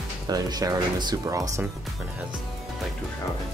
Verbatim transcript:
that I just showered in is super awesome, and it has like two showers.